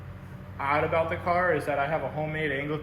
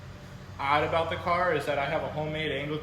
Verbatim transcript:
odd about the car is that I have a homemade angle